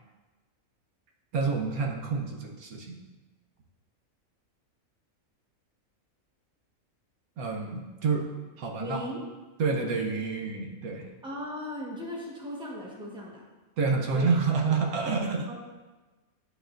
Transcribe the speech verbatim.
但是我们不太能控制这个事情。嗯，就是好吧，那对对对，云云云，对哦，你这个是抽象的，抽象的。对，很抽象。